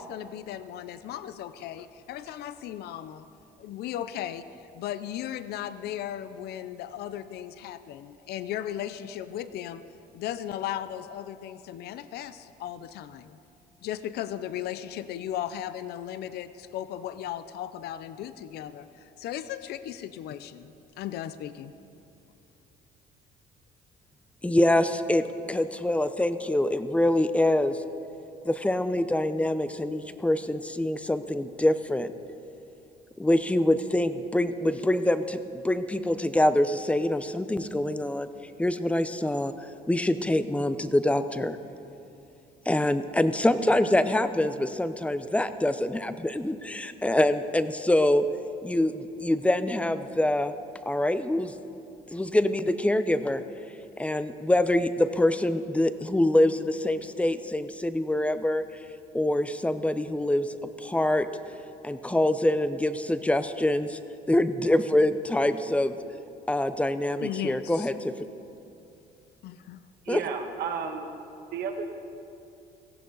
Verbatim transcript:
It's going to be that one that's Mama's okay. Every time I see Mama, we okay, but you're not there when the other things happen, and your relationship with them doesn't allow those other things to manifest all the time, just because of the relationship that you all have in the limited scope of what y'all talk about and do together. So it's a tricky situation. I'm done speaking. Yes, it, Consuela, thank you. It really is. The family dynamics and each person seeing something different, which you would think bring would bring them to bring people together to say, you know, something's going on. Here's what I saw. We should take Mom to the doctor. And and sometimes that happens, but sometimes that doesn't happen. And and so you you then have the, all right, who's who's going to be the caregiver? And whether the person that, who lives in the same state, same city, wherever, or somebody who lives apart and calls in and gives suggestions, there are different types of uh, dynamics yes. here. Go ahead, Tiffany. Yeah. Um, the other